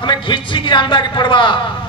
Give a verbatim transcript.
हमें खिच्ची गिरान बाकी पड़वा